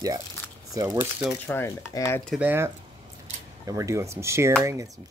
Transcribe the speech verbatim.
yet. So we're still trying to add to that. And we're doing some sharing and some